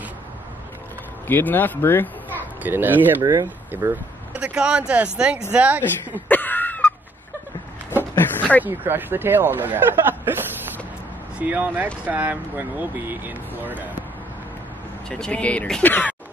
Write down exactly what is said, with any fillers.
Good enough, bro. Good enough. Yeah, bro. Yeah, bro. The contest. Thanks, Zach. You crushed the tail on the guy. See y'all next time when we'll be in Florida. With the Gators.